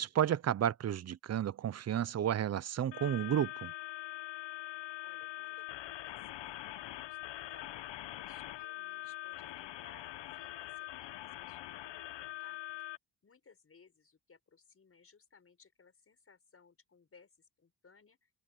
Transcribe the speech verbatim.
Isso pode acabar prejudicando a confiança ou a relação com o grupo? Olha, quando a comunicação fica menos natural, isso realmente pode afetar a confiança entre as pessoas do grupo, tá? Muitas vezes o que aproxima é justamente aquela sensação de conversa espontânea